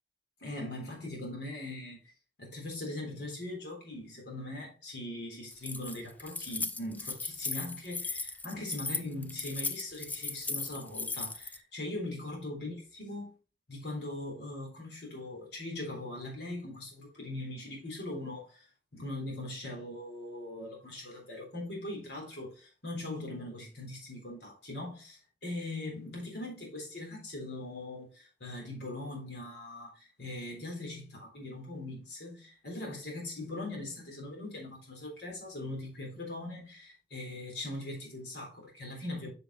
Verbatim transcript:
Eh, ma infatti secondo me attraverso ad esempio attraverso i videogiochi secondo me si si stringono dei rapporti, mhmm, fortissimi anche anche se magari non ti sei mai visto, se ti sei visto una sola volta. Cioè io mi ricordo benissimo di quando, uhm, ho conosciuto cioè io giocavo alla Play con questo gruppo di miei amici, di cui solo uno non ne conoscevo lo conoscevo davvero, con cui poi tra l'altro non c'ho avuto nemmeno così tantissimi contatti, no, ehm, praticamente questi ragazzi erano, ehm, di Bologna e di altre città, quindi era un po' un mix. E allora questi ragazzi di Bologna d'estate sono venuti e hanno fatto una sorpresa, sono venuti qui a Crotone e ci siamo divertiti un sacco, perché alla fine ovvia